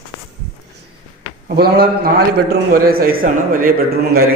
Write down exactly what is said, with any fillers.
അപ്പോൾ നമ്മൾ നാല് ബെഡ്റൂം ഒരേ സൈസാണ്, വലിയ ബെഡ്റൂമും കാര്യങ്ങളും